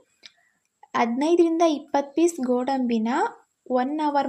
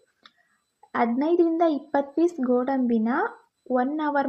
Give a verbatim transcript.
ಹದಿನೈದರಿಂದ ಇಪ್ಪತ್ತು piece ಗೋಡಂಬಿನ one hour